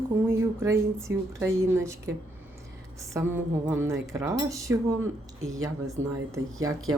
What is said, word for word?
Мої українці, україночки, самого вам найкращого. І я, ви знаєте, як я